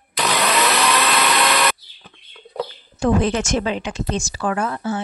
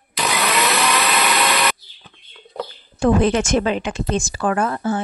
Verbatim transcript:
তো হয়ে গেছে, এবার এটাকে পেস্ট করা।